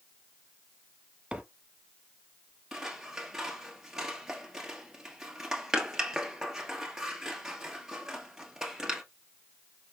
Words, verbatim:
(no speech)